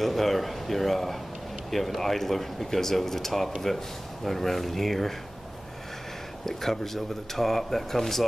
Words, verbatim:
Or you're, uh, you have an idler that goes over the top of it, right around in here. It covers over the top. That comes off.